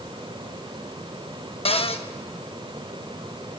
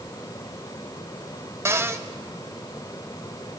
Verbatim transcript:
(no speech)